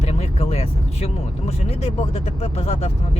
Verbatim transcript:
прямих колесах. Чому? Тому що, не дай Бог, ДТП, позаду автомобіля